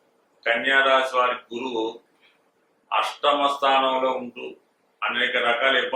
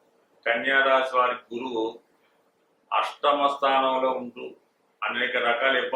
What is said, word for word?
కన్యారాశి వారి గురువు అష్టమ స్థానంలో ఉంటూ అనేక రకాల